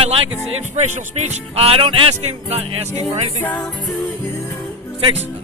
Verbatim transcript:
I like it's an inspirational speech. Uh, I don't ask him, not asking for anything. It takes